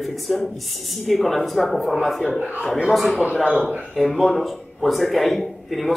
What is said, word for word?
infección, y sí sigue con la misma conformación que habíamos encontrado en monos, puede ser que ahí tenemos